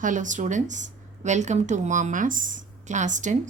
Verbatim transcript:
Hello students, welcome to Uma Maths class tenth